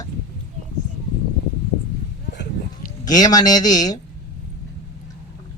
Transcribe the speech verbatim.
game అనేది